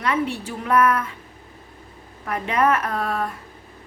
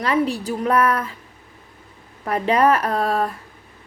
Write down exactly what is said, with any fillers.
dengan dijumlah pada uh,